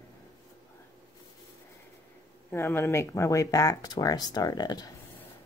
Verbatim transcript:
And I'm going to make my way back to where I started.